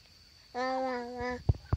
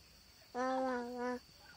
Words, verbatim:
妈妈妈。